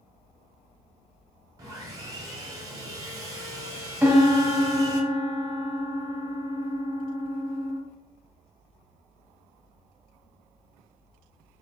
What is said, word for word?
(no speech)